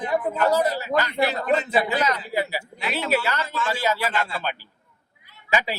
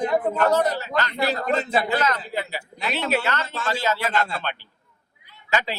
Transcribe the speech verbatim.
நீங்க யாரையும் மரியாதையா நடத்த மாட்டீங்க.